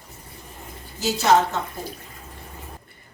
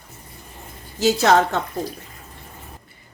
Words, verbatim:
ये चार कप हो गए।